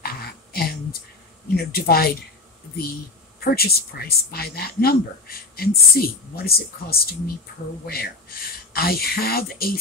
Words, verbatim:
uh, and, you know, divide the purchase price by that number and see what is it costing me per wear. I have a